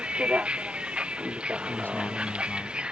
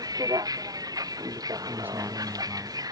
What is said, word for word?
Kira. Hindi ka.